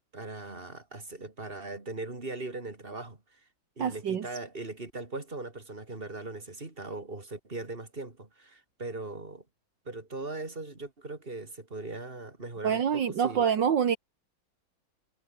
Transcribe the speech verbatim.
para, hacer- para tener un día libre en el trabajo y le Así es. quita, y le quita el puesto a una persona que en verdad lo necesita o, o se pierde más tiempo. Pero, pero todo eso yo yo creo que se podría mejorar un Bueno, y poco nos si... podemos unir